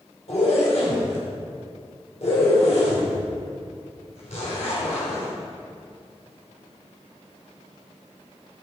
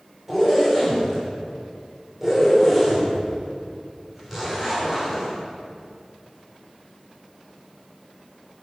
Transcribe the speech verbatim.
(no speech)